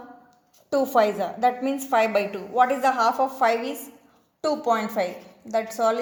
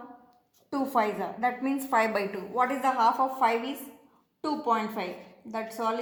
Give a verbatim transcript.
two fives, that means five by two. What is the half of five is two point five. That's all.